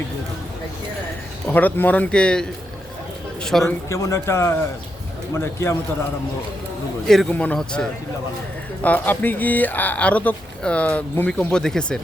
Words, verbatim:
হঠাৎ মরণকে স্মরণ কেমন একটা মানে কিয়ামতের আরম্ভ এরকম মনে হচ্ছে। আপনি কি আরও তো ভূমিকম্প দেখেছেন,